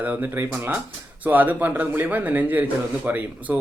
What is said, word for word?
அதை வந்து ட்ரை பண்ணலாம். ஸோ அது பண்ணுறது மூலியமாக இந்த நெஞ்சு எரிச்சல் வந்து குறையும். ஸோ